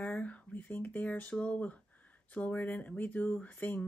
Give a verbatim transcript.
We think they are slow, slower than we do things.